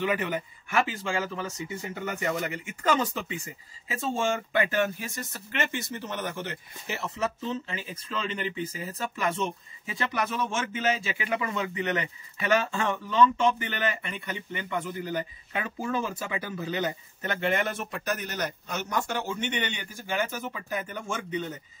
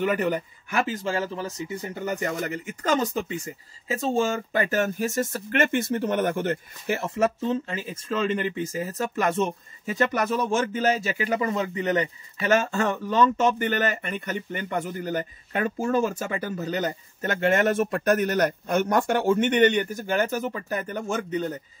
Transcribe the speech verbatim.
तुला ठेवलाय. हा पीस बघायला तुम्हाला सिटी सेंटरलाच यावं लागेल, इतका मस्त पीस आहे. ह्याचं वर्क पॅटर्न हे सगळे पीस मी तुम्हाला दाखवतोय. हे अफलातून आणि एक्स्ट्रा ऑर्डिनरी पीस आहे. ह्याचा प्लाझो, ह्याच्या प्लाझोला वर्क दिलाय, जॅकेटला पण वर्क दिलेला आहे. ह्याला लॉंग टॉप दिलेला आहे आणि खाली प्लेन प्लाझो दिलेला आहे, कारण पूर्ण वरचा पॅटर्न भरलेला आहे. त्याला गळ्याला जो पट्टा दिलेला आहे, माफ करा ओढणी दिलेली आहे, त्याच्या गळ्याचा जो पट्टा आहे त्याला वर्क दिलेला आहे.